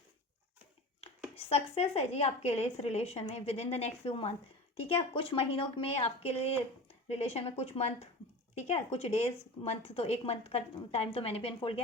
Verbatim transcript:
Success है जी आपके लिए इस रिलेशन में with in the next few month, ठीक है। कुछ महीनों में आपके लिए रिलेशन में, कुछ मंथ, ठीक है, कुछ डेज, मंथ तो एक मंथ का टाइम तो मैंने भी अनफोल्ड किया,